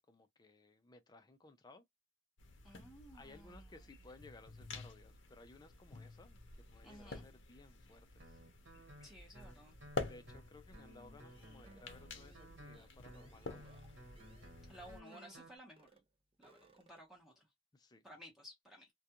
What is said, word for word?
como que metraje encontrado. Hay algunas que sí pueden llegar a ser parodias, pero hay unas como esa que pueden llegar a ser bien fuertes. Sí, eso es verdad. De hecho, creo que me han dado ganas como de ir a ver otra vez Actividad Paranormal. La uno, bueno, esa fue la mejor, la verdad, comparado con las otras. Sí. Para mí, pues, para mí.